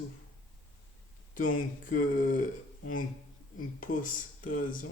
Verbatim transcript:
Donc, euh, on, on pose de raison.